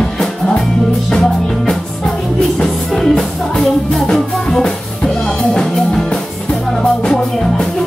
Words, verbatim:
Ako'y siyain sa aking bisis, sayang gagawa mo. Pera na po yan, pera na ba po yan.